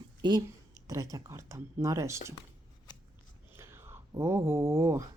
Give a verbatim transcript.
І третя карта. Нарешті. Ого!